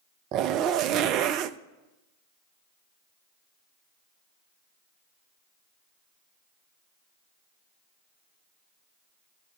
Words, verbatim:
(no speech)